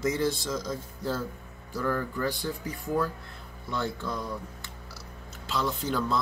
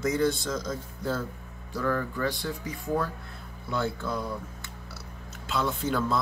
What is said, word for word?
betas uh, that, that are aggressive before, like uh, polyphenol